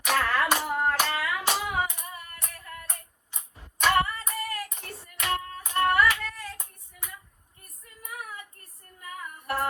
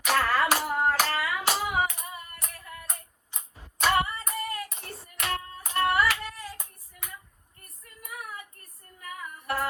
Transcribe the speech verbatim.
Ram Ram Hare Hare Hare Krishna Hare Krishna Krishna Krishna